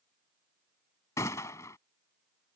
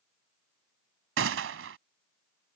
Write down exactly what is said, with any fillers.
(no speech)